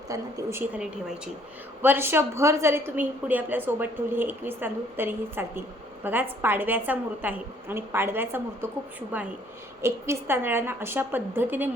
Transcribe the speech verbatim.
त्यांना ती उशीखाली ठेवायची. वर्षभर जरी तुम्ही ही पुडी आपल्यासोबत ठेवली, हे एकवीस तांदूळ, तरीही चालतील. बघाच पाडव्याचा मुहूर्त आहे आणि पाडव्याचा मुहूर्त खूप शुभ आहे. एकवीस तांदळांना अशा पद्धतीने